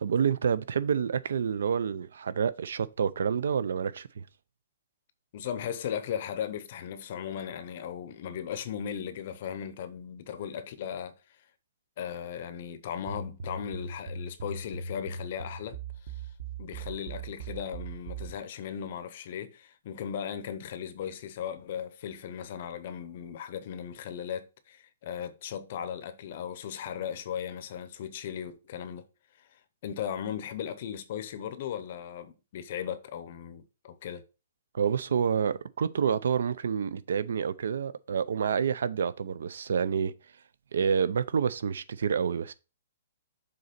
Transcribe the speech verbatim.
طب قول لي انت بتحب الاكل اللي هو الحراق الشطه والكلام ده ولا مالكش فيه؟ بص انا بحس الاكل الحراق بيفتح النفس عموما يعني او ما بيبقاش ممل كده، فاهم؟ انت بتاكل اكله آه يعني طعمها طعم الح- السبايسي اللي فيها بيخليها احلى، بيخلي الاكل كده ما تزهقش منه، معرفش ليه. ممكن بقى ان كان تخليه سبايسي سواء بفلفل مثلا على جنب، حاجات من المخللات، آه تشط على الاكل، او صوص حراق شويه مثلا سويت شيلي والكلام ده. انت عموما بتحب الاكل السبايسي برضو ولا بيتعبك او او كده؟ هو بص، هو كتره يعتبر ممكن يتعبني او كده، آه، ومع اي حد يعتبر، بس يعني آه، باكله بس مش كتير قوي بس.